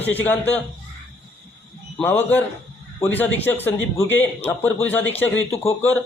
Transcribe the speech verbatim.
Shashikant मावकर, police अधीक्षक Sandeep Ghuge, upper police अधीक्षक रितू खोकर,